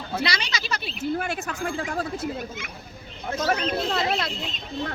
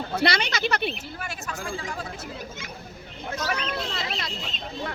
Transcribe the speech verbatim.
নামেই পাখি পাখি জিনুয়া রেখে সবসময় দিলে বাবা ওদেরকে চিনি দেবো। ভালো লাগছে।